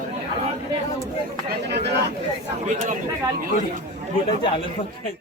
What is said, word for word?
हालत